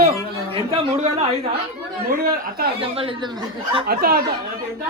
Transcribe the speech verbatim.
ఎంత మూడు వేల ఐదా మూడు వేల అత్త అత్త అత్త